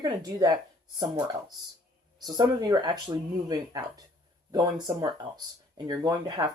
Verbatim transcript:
You're going to do that somewhere else. So some of you are actually moving out, going somewhere else, and you're going to have